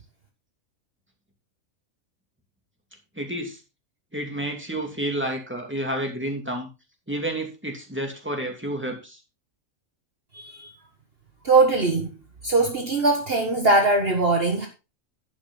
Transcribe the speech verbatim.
It is. It makes you feel like uh, you have a green thumb, even if it's just for a few herbs. Totally. So, speaking of things that are rewarding,